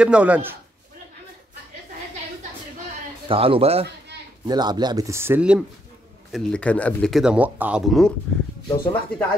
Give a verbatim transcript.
جبنه ولانشو. تعالوا بقى نلعب لعبه السلم اللي كان قبل كده موقع ابو نور. لو سمحتي تعالي.